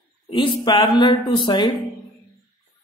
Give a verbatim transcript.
is parallel to side